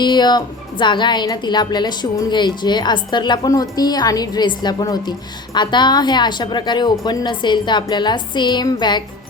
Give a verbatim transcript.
ही जागा आहे ना तिला आपल्याला शिवून घ्यायची आहे. अस्तरला पण होती आणि ड्रेसला पण होती. आता हे अशा प्रकारे ओपन नसेल तर आपल्याला सेम बॅक